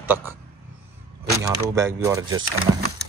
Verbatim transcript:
तक। तो यहाँ पे वो बैग भी और एडजस्ट करना है।